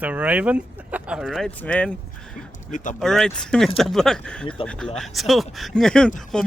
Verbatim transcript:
The Raven? Alright, man. Meet a Black. Alright, Meet a Black. Meet a Black. So, ngayon,